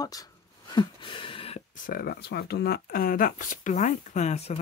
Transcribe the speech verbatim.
So that's why I've done that. Uh, that's blank there, so